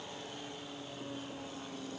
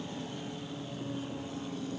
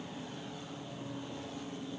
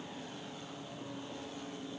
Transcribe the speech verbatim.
(no speech)